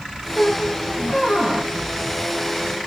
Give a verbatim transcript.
(no speech)